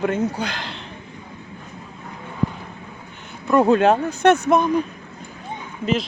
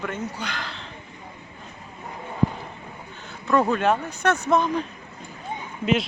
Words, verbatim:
Добренько. Прогулялися з вами. Біжимо.